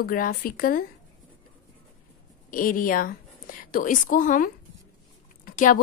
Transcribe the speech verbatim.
geographical area, तो इसको हम क्या